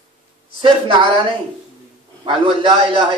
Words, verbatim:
सिर्फ नारा नहीं, मालूम ला इलाहा